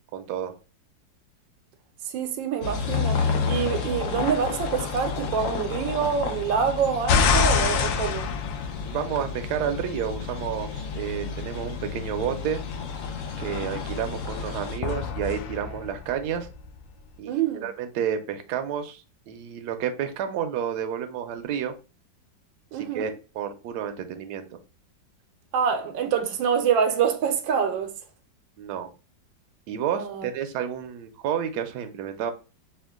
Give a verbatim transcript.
con todo. Sí, sí, me imagino. ¿Y, y dónde vas a pescar? ¿Tipo a un río, un lago o algo? ¿O cómo? Vamos a pescar al río, usamos, eh, tenemos un pequeño bote que alquilamos con unos amigos y ahí tiramos las cañas y Mm, generalmente pescamos y lo que pescamos lo devolvemos al río, así que ujú. es por puro entretenimiento. Ah, entonces no os lleváis los pescados. No. ¿Y vos Ah, tenés algún hobby que hayas implementado?